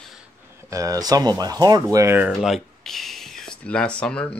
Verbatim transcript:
Uh, some of my hardware, like last summer,